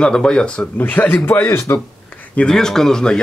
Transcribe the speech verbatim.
Надо бояться. Ну, я не боюсь, но недвижка нужна.